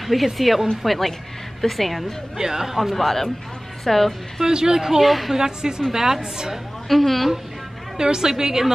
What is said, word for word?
We could see at one point like the sand yeah. on the bottom. So but it was really cool. Yeah. We got to see some bats. Mm-hmm. They were sleeping in the